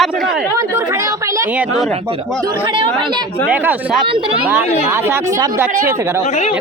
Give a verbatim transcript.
दूर खड़े हो पहले, दूर दूर खड़े हो पहले। देखो सब सब अच्छे से करो।